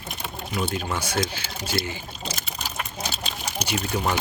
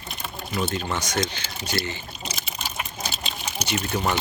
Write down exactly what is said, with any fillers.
নদীর মাছের যে জীবিত মাছ